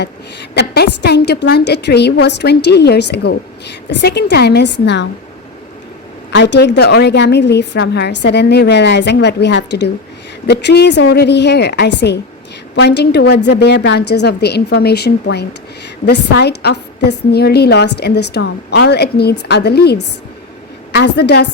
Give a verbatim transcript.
The best time to plant a tree was twenty years ago. The second time is now. I take the origami leaf from her, suddenly realizing what we have to do. The tree is already here, I say, pointing towards the bare branches of the information point. The site of this nearly lost in the storm. All it needs are the leaves. As the dust